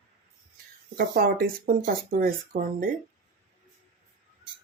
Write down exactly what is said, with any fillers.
ఒక పావు tea spoon పసుపు వేసుకోండి.